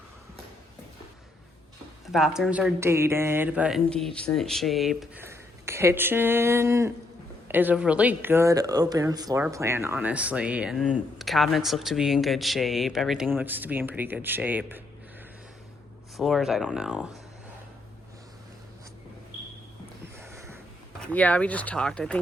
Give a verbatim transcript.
The bathrooms are dated, but in decent shape. Kitchen is a really good open floor plan, honestly, and cabinets look to be in good shape. Everything looks to be in pretty good shape. Floors, I don't know. Yeah, we just talked. I think